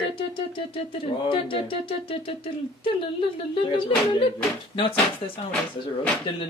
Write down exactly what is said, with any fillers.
No, it's not this. Is it really?